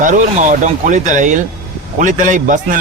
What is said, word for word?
கரூர் மாவட்டம் குளித்தலையில் குளித்தலை பஸ்